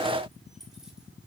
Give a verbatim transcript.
(no speech)